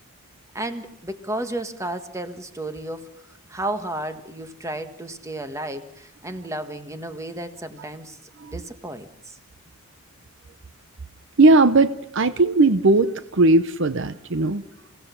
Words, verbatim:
And because your scars tell the story of how hard you've tried to stay alive and loving in a way that sometimes disappoints. Yeah, but I think we both crave for that, you know.